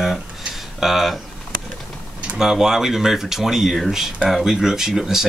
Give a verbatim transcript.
Uh, uh, my wife, we've been married for twenty years. Uh, we grew up, she grew up in the same